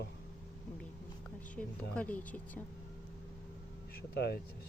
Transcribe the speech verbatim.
Бідненька, ще й да. покалічиться. Шатається